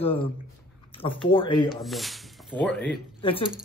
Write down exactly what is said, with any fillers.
Uh, a four eight on this. four eight? It's a